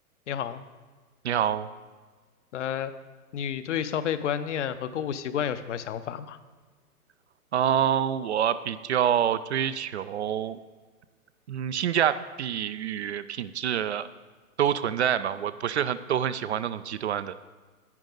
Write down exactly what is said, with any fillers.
你好，你好，呃，你对消费观念和购物习惯有什么想法吗？嗯，我比较追求，嗯，性价比与品质都存在吧，我不是很都很喜欢那种极端的。